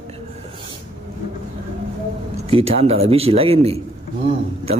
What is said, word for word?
কি ঠান্ডাটা বেশি লাগেনি?